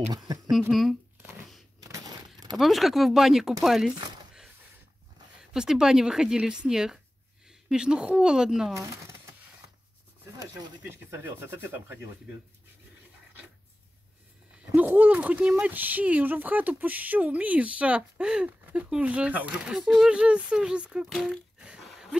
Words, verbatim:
Угу. А помнишь, как вы в бане купались? После бани выходили в снег. Миш, ну холодно. Ты знаешь, я возле печки согрелся. Это ты там ходила тебе. Ну голову хоть не мочи. Уже в хату пущу, Миша. Ужас. А, уже ужас, ужас какой. Вы